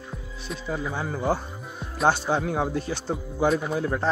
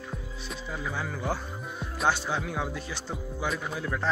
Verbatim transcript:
सिस्टरले मान्नुभयो last warning अबदेखि यस्तो गरेको मैले भेटा